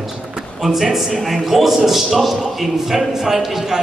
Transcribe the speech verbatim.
Und setzen ein großes Stopp gegen Fremdenfeindlichkeit